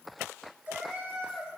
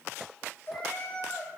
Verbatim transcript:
(no speech)